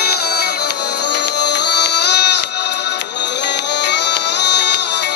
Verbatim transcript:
(no speech)